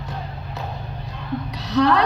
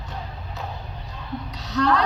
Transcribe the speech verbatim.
ঘাস